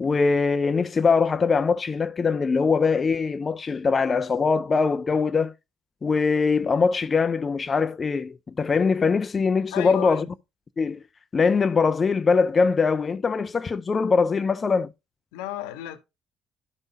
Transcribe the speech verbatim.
ونفسي بقى اروح اتابع ماتش هناك كده، من اللي هو بقى ايه، ماتش تبع العصابات بقى والجو ده، ويبقى ماتش جامد ومش عارف ايه، انت فاهمني. فنفسي نفسي برضو ايوه ايوه. ازور البرازيل، لان البرازيل بلد جامده قوي. انت ما نفسكش تزور البرازيل مثلا؟ لا لا،